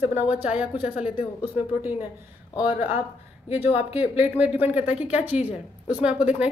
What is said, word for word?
से बना हुआ चाय या कुछ ऐसा लेते हो उसमें प्रोटीन है। और आप ये जो आपके प्लेट में डिपेंड करता है कि क्या चीज़ है, उसमें आपको देखना है